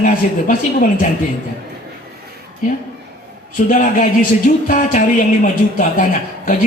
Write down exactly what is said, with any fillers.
ngasih itu pasti gue paling cantik ya. Sudahlah gaji sejuta cari yang lima juta, tanya gaji